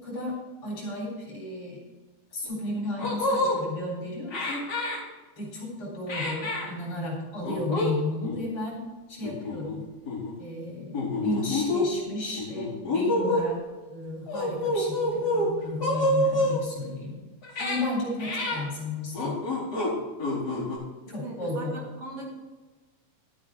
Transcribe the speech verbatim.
O kadar acayip e, subliminal mesaj gibi gönderiyor ki ve çok da doğru inanarak alıyor beynim bunu ve ben şey yapıyorum, e, linçleşmiş ve beyin olarak e, harika bir şekilde kalkıyorum, söyleyeyim. Ama bence pratik lazım. Çok bol.